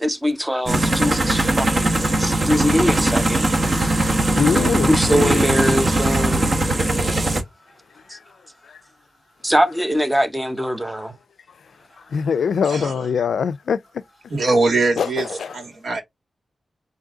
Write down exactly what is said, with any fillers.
It's week twelve. Jesus fucking. Dizzy, give me a second. Ooh, so embarrassed, bro. Stop hitting the goddamn doorbell. Hold on, y'all. You know what it is? I'm not.